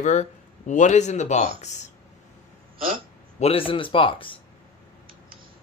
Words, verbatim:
What is in the box? Huh? What is in this box?